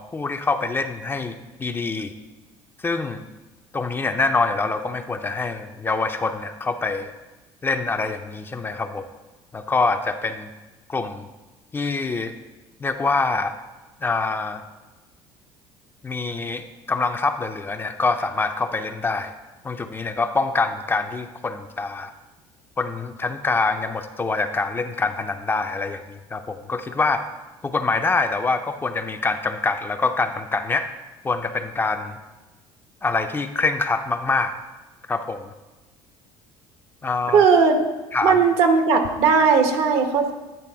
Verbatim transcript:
ผู้ที่เข้าไปเล่นให้ดีๆซึ่งตรงนี้เนี่ยแน่นอนอยู่แล้วเราก็ไม่ควรจะให้เยาวชนเนี่ยเข้าไปเล่นอะไรอย่างนี้ใช่ไหมครับผมแล้วก็อาจจะเป็นกลุ่มที่เรียกว่ามีกำลังทรัพย์เหลือๆเนี่ยก็สามารถเข้าไปเล่นได้ตรงจุดนี้เนี่ยก็ป้องกันการที่คนจะคนชั้นกลางเนี่ยหมดตัวจากการเล่นการพนันได้อะไรอย่างนี้ครับผมก็คิดว่าถูกกฎหมายได้แต่ว่าก็ควรจะมีการจำกัดแล้วก็การจำกัดเนี้ยควรจะเป็นการอะไรที่เคร่งครัดมากๆครับผมคือมันจำกัดได้ใช่เขา